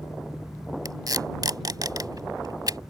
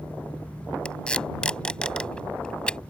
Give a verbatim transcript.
(no speech)